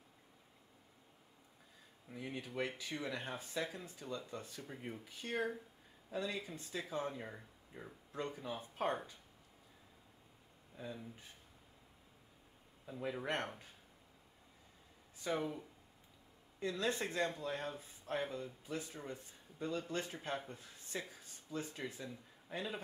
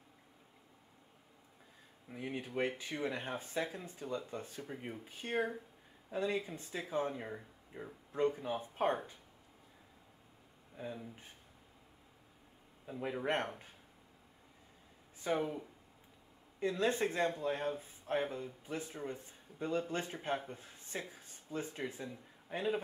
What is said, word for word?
And you need to wait two and a half seconds to let the super glue cure, and then you can stick on your, your broken off part and, and wait around. So in this example I have, I have a blister with, a blister pack with six blisters, and I ended up